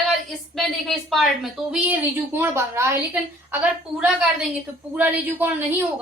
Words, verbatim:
इसमें देखें इस पार्ट में तो भी ये रिज्यू कोण बन रहा है, लेकिन अगर पूरा कर देंगे तो पूरा रिज्यू कोण नहीं होगा।